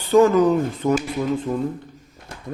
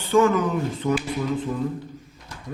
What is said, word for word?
Sonu Sonu Sonu Sonu